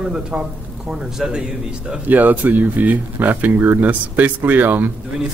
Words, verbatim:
In the top corner. Is that the U V stuff? Yeah, that's the U V mapping weirdness. Basically, um. Do we need